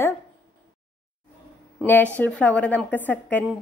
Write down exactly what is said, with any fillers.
national flower നമുക്ക് second